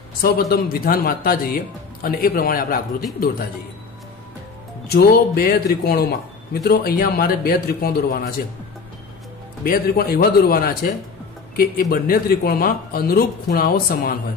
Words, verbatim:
સૌપ્રથમ વિધાન વાંચતા જઈએ અને એ પ્રમાણે આપણે આકૃતિ દોરતા જઈએ. જો બે ત્રિકોણોમાં, મિત્રો અહીંયા મારે બે ત્રિકોણ દોરવાના છે. બે ત્રિકોણ એવા દોરવાના છે કે એ બંને ત્રિકોણમાં અનુરૂપ ખૂણાઓ સમાન હોય.